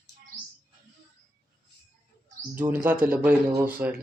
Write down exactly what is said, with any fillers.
घेऊन जातेला बहिणी व्यवसायाला.